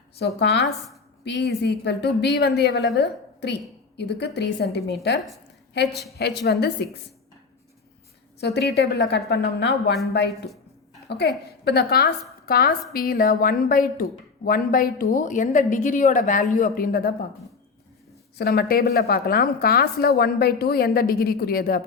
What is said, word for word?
So cos B is equal to be வந்து எவ்வளவு three, இதுக்கு த்ரீ சென்டிமீட்டர், ஹெச் ஹெச் வந்து சிக்ஸ். ஸோ த்ரீ டேபிளில் கட் பண்ணோம்னா ஒன் பை டூ. ஓகே, இப்போ இந்த காஸ் காஸ் பியில் one by two one by two எந்த டிகிரியோட வேல்யூ அப்படின்றத பார்க்கணும். ஸோ நம்ம டேபிளில் பார்க்கலாம். காஸில் ஒன் பை டூ எந்த டிகிரிக்குரியது